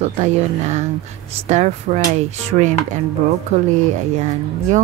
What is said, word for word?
Ito tayo ng stir fry shrimp and broccoli. Ayan. Yung